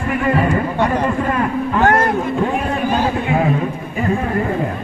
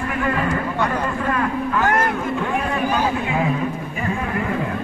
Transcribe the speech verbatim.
pada